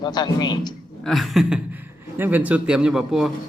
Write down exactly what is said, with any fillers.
บ่ทันมียังเป็นชุดเตรียมอยู่บ่ปู่